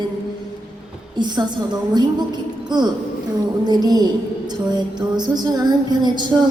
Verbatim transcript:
있어서 너무 행복했고 또 오늘이 저의 또 소중한 한 편의 추억